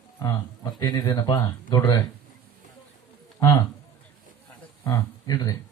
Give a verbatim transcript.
ಹಾ ಮತ್ತೇನಿದೇನಪ್ಪ ಗೌಡ್ರೆ? ಹಾ ಹಾ ಇಡ್ರಿ.